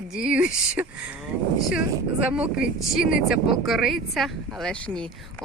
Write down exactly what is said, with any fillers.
Надію, що, що замок відчиниться, покориться, але ж ні.